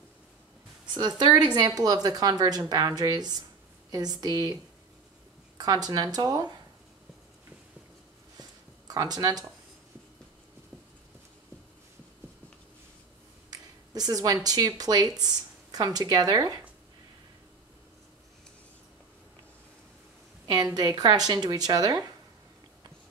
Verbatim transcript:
So the third example of the convergent boundaries is the continental, continental. This is when two plates come together and they crash into each other.